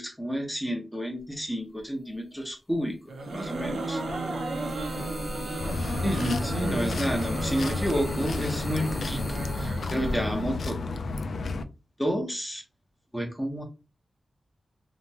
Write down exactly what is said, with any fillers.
es como de ciento veinticinco centímetros cúbicos, más o menos. Sí, sí, no es nada, no, si no me equivoco, es muy poquito. Pero ya Moto dos fue como